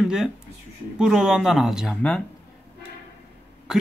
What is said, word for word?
Şimdi bu rolondan alacağım ben.